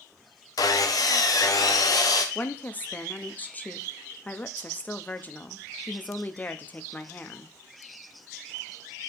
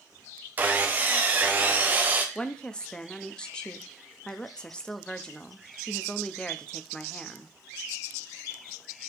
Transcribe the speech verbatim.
One kiss then on each cheek. My lips are still virginal. She has only dared to take my hand.